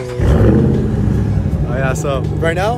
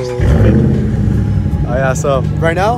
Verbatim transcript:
Oh yeah, so right now